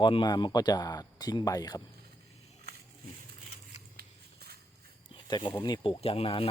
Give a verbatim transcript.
ร้อนมามันก็จะทิ้งใบครับแต่ของผมนี่ปลูกยางนา